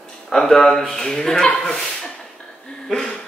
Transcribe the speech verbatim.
I'm done.